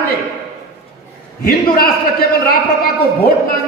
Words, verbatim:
हिंदू राष्ट्र केवल राप्रपा को वोट मांगने